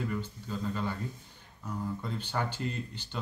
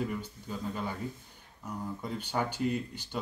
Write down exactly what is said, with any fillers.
व्यवस्थित गर्नका लागि करिब साठी स्टल